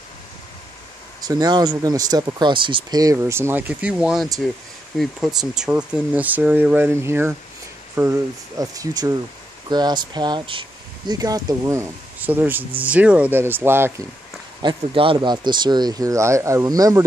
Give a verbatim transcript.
So now as we're going to step across these pavers, and like if you wanted to, maybe put some turf in this area right in here for a future grass patch, you got the room. So there's zero that is lacking. I forgot about this area here. I, I remembered